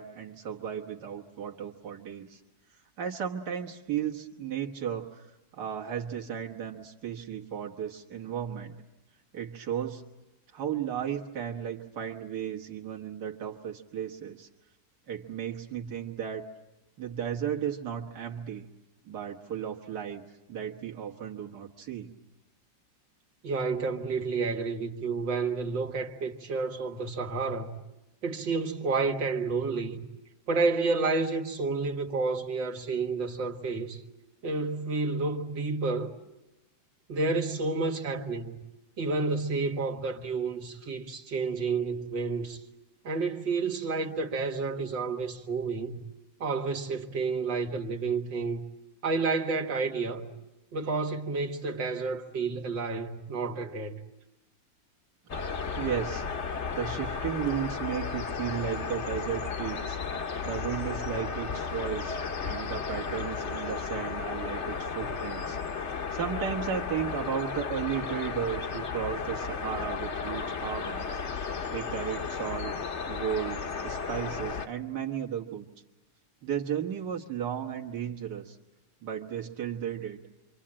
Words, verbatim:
and survive without water for days. I sometimes feel nature uh, has designed them especially for this environment. It shows how life can like find ways even in the toughest places. It makes me think that the desert is not empty but full of life that we often do not see. Yeah, I completely agree with you. When we look at pictures of the Sahara, it seems quiet and lonely. But I realize it's only because we are seeing the surface. If we look deeper, there is so much happening. Even the shape of the dunes keeps changing with winds, and it feels like the desert is always moving, always shifting like a living thing. I like that idea because it makes the desert feel alive, not a dead. Yes, the shifting dunes make it feel like the desert breathes. The wind is like its voice, and the patterns in the sand are like its footprints. Sometimes I think about the early traders who crossed the Sahara with huge armies. They carried salt, gold, spices, and many other goods. Their journey was long and dangerous, but they still did it.